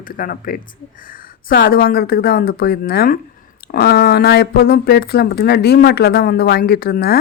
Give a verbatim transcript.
இதுக்கான plates. So அது வாங்குறதுக்கு தான் வந்து போயிருந்தேன். நான் எப்போதும் பிளேட்ஸ்லாம் பார்த்திங்கன்னா டிமார்ட்டில் தான் வந்து வாங்கிட்டு இருந்தேன்.